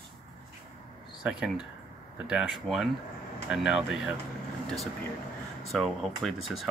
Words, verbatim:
Second, the dash one, and now they have disappeared. So hopefully this is helpful.